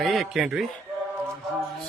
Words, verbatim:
Hey, Kendry.